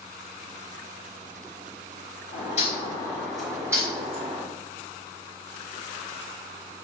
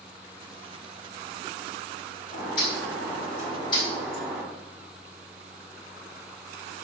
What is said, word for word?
(no speech)